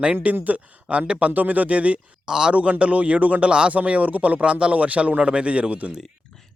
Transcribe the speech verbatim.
Nineteenth అంటే పంతొమ్మిదో తేదీ ఆరు గంటలు ఏడు గంటలు ఆ సమయం వరకు పలు ప్రాంతాల్లో వర్షాలు ఉండడం అయితే జరుగుతుంది.